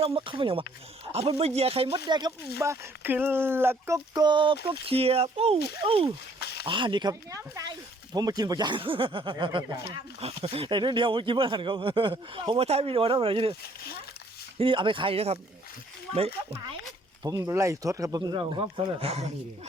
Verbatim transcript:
มาเข้ามาอย่างมาเอาเป็นมาแย่ไข่มดแดงครับมาขึ้นแล้วก็ก็ก็เขียบโอ้โอ้อ่านี่ครับผมมากินปลาย่างแต่นิดเดียวผมกินไม่ทันครับผมมาถ่ายวิดีโอแล้วอะไรที่นี่ที่นี่เอาไปขายนะครับไม่ผมไล่ทดครับผมเราครับโทรศัพท์นี่